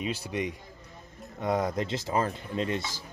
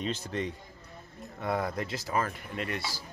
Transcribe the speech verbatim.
used to be. Uh, they just aren't, and it is